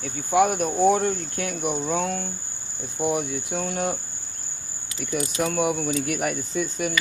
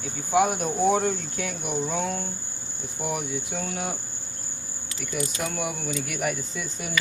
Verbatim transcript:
If you follow the order, you can't go wrong as far as your tune-up, because some of them, when you get like the six cylinder,